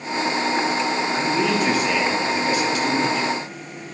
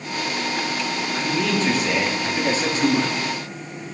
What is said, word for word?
I mean to say, I think I said too much.